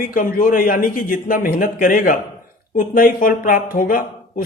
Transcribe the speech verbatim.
भी कमजोर है, यानी कि जितना मेहनत करेगा उतना ही फल प्राप्त होगा।